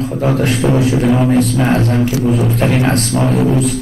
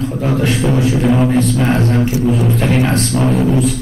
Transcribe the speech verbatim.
خدا داشته باشه به نام اسم اعظم که بزرگترین اسماء اوست